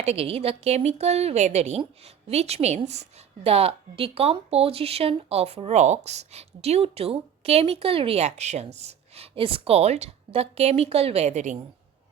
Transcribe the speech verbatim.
category, the chemical weathering, which means the decomposition of rocks due to chemical reactions, is called the chemical weathering.